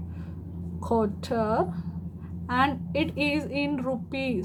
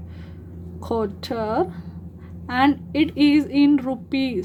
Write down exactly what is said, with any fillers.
quarter and it is in rupees.